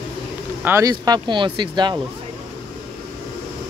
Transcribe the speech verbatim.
All these popcorn six dollars.